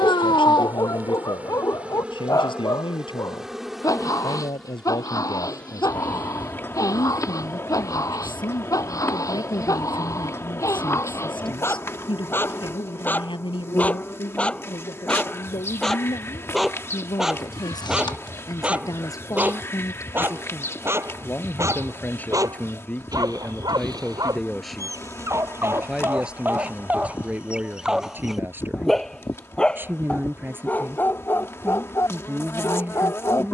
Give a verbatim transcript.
Behind the fold. Change is the only eternal. Find out as welcome death as the king. Anytime the power to see to represent something existence, you don't feel you don't have any room for that or those nights. He avoided it hastily and sat down as far from it as he could. Long has been the friendship between Rikyū and the Taito Hideyoshi, and high the estimation in which the great warrior held the tea master. She went on presently.